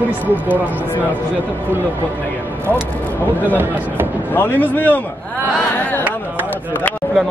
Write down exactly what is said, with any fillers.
Turist bo'lib boramiz, sizlarni kuzatib qo'llab-quvvatlagan. Hop, xuddi mana shu. Rolimizmi yo'qmi? Ha.